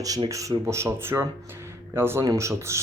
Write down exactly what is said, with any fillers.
licznik suyu boşaltıyor. Birazdan yumuşatır.